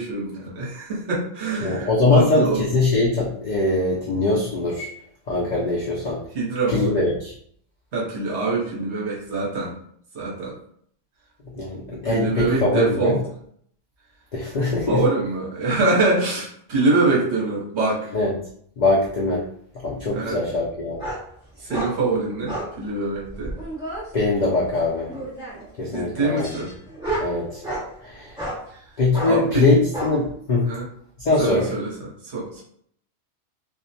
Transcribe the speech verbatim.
Yaşıyorum yani. Ya, o zaman sen Nasıl? kesin şeyi ta- e, dinliyorsundur Ankara'da yaşıyorsan. Hidra mı? Pilli Bebek. Ha pili abi, pili bebek zaten. Zaten. Yani en Pili peki bebek favorin default. mi? Favorim mi? Pili bebek de mi? Bak. Evet. Bak değil mi? Tamam, çok güzel Evet. şarkı ya. Senin favorin ne? Pili bebekte. Benim de bak abi. Kesinlikle Ciddi var. misin? Evet. Peki Abi böyle pil... playlistini... Hı. Ha? Sen Söyle söyle. söyle sen. Sor.